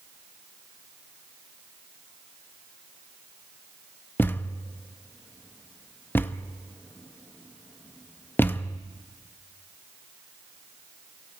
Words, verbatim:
(no speech)